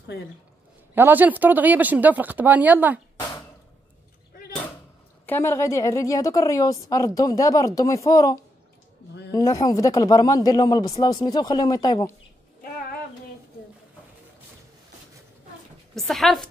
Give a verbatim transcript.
يلا اجي نفطروا دغيا باش نبداو في القطبان. يلا كامل غادي يعري لي هذوك الريوس، نردهم دابا نردهم يفوروا، نلوحهم في داك البرمان، ندير لهم البصله وسميتو ونخليهم يطيبوا. بالصحه.